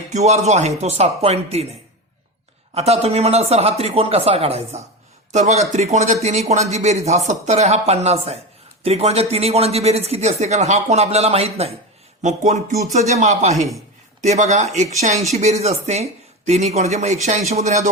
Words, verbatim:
Q R जो आहे तो सात पॉईंट तीन आहे. आता तुम्ही म्हणाल सर हा त्रिकोण कसा काढायचा, तर बघा त्रिकोणाच्या तिन्ही कोणांची बेरीज हा सत्तर आहे, हा पन्नास आहे. त्रिकोणाच्या तिन्ही कोणांची बेरीज किती असते, कारण हा कोण आपल्याला माहित नाही. मग कोण क्यूचं जे माप आहे ते बघा एकशे ऐंशी बेरीज असते तिन्ही कोणाचे. मग एकशे ऐंशी मधून ह्या